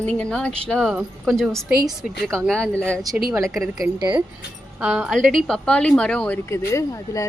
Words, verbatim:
வந்தீங்கன்னா ஆக்சுவலாக கொஞ்சம் ஸ்பேஸ் விட்டுருக்காங்க அதில் செடி வளர்க்குறதுக்குன்ட்டு. ஆல்ரெடி பப்பாளி மரம் இருக்குது, அதில்